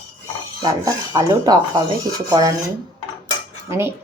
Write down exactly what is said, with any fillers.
ডালটা ভালো টক হবে, কিছু করার নেই। মানে